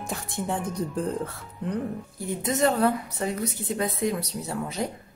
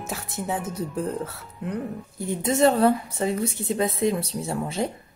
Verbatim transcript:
tartinade de beurre. Mmh. Il est deux heures vingt. Savez-vous ce qui s'est passé? Je me suis mise à manger.